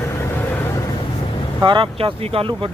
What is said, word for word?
ਅਠਾਰਾਂ ਪਚਾਸੀ ਕੱਲ੍ਹ ਨੂੰ